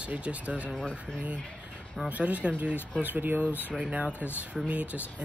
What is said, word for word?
It just doesn't work for me. Um, so I'm just gonna do these post videos right now because for me it just